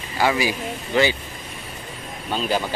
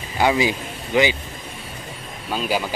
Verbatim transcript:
Army, great. Mangga, magka